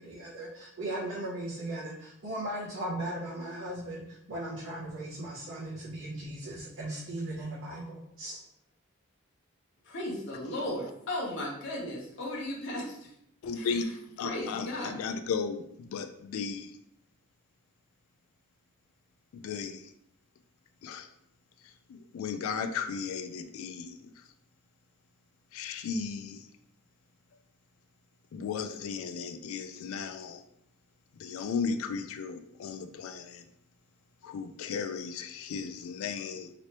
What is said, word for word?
together. We have memories together. Who am I to talk bad about my husband when I'm trying to raise my son into being Jesus and Stephen in the Bible? Praise the Lord. Oh my goodness. Over to you, Pastor. The, Praise I, I, God. I gotta go, but the the when God created Eve, she was then and is now the only creature on the planet who carries his name